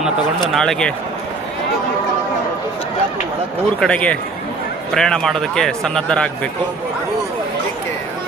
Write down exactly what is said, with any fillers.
ತಗೊಂಡು ನಾಳೆಗೆ ಊರ ಕಡೆಗೆ ಪ್ರಯಾಣ ಮಾಡೋದಕ್ಕೆ ಸನ್ನದ್ಧರಾಗಬೇಕು.